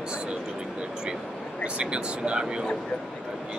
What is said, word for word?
during the trip. The second scenario